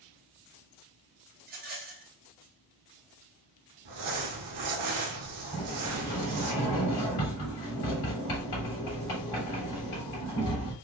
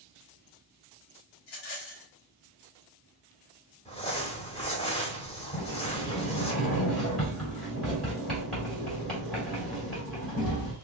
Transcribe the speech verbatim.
(no speech)